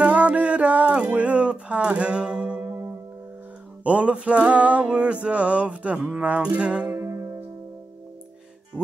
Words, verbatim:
On it I will pile all the flowers of the mountain.